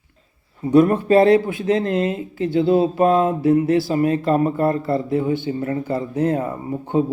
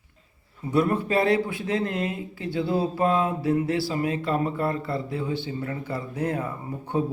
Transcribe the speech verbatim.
ਗੁਰਮੁਖ ਪਿਆਰੇ ਪੁੱਛਦੇ ਨੇ ਕਿ ਜਦੋਂ ਆਪਾਂ ਦਿਨ ਦੇ ਸਮੇਂ ਕੰਮਕਾਰ ਕਰਦੇ ਹੋਏ ਸਿਮਰਨ ਕਰਦੇ ਹਾਂ, ਮੁੱਖ